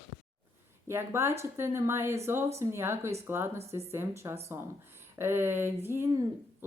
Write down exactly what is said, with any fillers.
Як бачите, немає зовсім ніякої складності з цим часом. Він